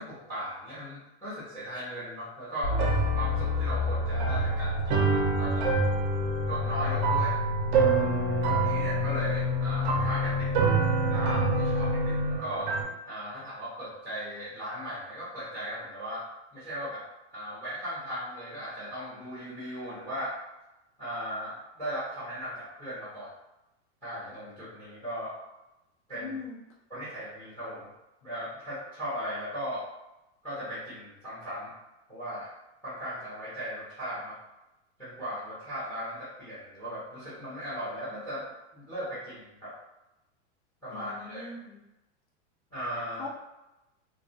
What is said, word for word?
ถ้าปลูกป่าเนี่ยมันก็รู้สึกเสียดายเงินเนาะแล้วก็ความสุขที่เราควรจะได้จากการกินก็จะลดน้อยลงด้วยตรงนี้เนี่ยก็เลยอ่าค่อนข้างจะติดร้านที่ชอบนิดนึงแล้วก็อ่าถ้าถามว่าเปิดใจร้านใหม่ไหมก็เปิดใจครับผมแต่ว่าไม่ใช่ว่าแบบอ่าแวะข้างทางเลยก็อาจจะต้องดูรีวิวหรือว่าอ่าได้รับคำแนะนำจากเพื่อนมาก่อนถ้าตรงจุดนี้ก็เป็นอืมคนที่ใส่มีครับผมแบบถ้าชอบอะไรแล้วก็ก็จะไปกินซ้ำๆเพราะว่าค่อนข้างจะไว้ใจรสชาติเนาะจนกว่ารสชาติร้านนั้นจะเปลี่ยนหรือว่าแบบรู้สึกมันไม่อร่อยแล้วก็จะเลิกไปกินครับประอืมาณนี้เลยมอ่าเขา